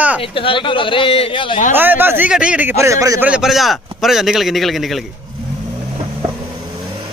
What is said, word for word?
बस ठीक है ठीक है ठीक है, परे जा परे जा परे जा परे जा निकल गई निकल गई निकल गई।